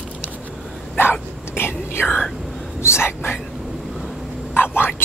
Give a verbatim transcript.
Now, in your segment, I want